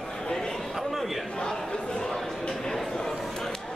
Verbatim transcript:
I don't know yet.